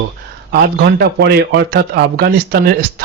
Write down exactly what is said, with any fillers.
আধ ঘন্টা পরে অর্থাৎ আফগানিস্তানের